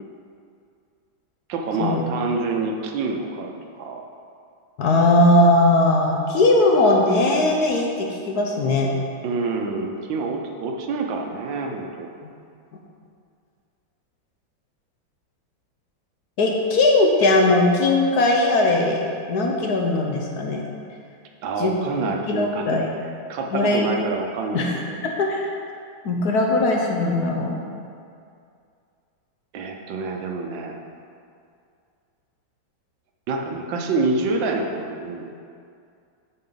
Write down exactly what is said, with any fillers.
とか、まあ、そう。単純に金を買うとか。ああ、金もね、いいって聞きますね。うん、金は落ち、落ちないからね、ほんと。え、金ってあの、金塊あれ、何キロなんですかね？ あ、わかん じゅっ ない。キ金ロくらい。塊。買ったことないあれ、からわかんない。いくらぐらいするんだろえーっとね、でもね、なんか昔にじゅう代の頃に、